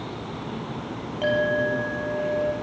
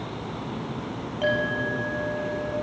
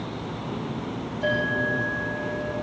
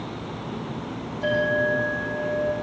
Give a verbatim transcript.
(no speech)